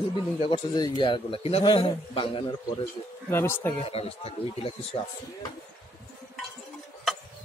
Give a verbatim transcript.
building টা করছে যে ইয়ারগুলা কিনা বাঙ্গানোর পরে যে রাবিশ থাকে রাবিশ থাকে ওইগুলা কিছু আছে